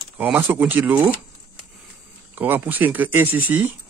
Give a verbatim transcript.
Korang masuk kunci dulu. Korang pusing ke A C C.